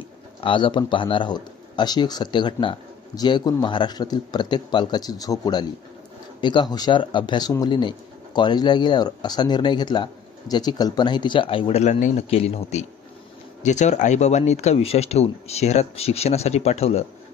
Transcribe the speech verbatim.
आज आपण पाहणार आहोत अशी एक सत्यघटना जी ऐकून महाराष्ट्रातील प्रत्येक पालकाची झोप उडाली। एका हुशार अभ्यासू मुलीने कॉलेजला गेल्यावर असा निर्णय घेतला ज्याची कल्पनाही तिच्या आईवडिलांनी केली नव्हती। ज्याच्यावर आईबाबांनी इतका विश्वास ठेवून शहरात शिक्षणासाठी पाठवलं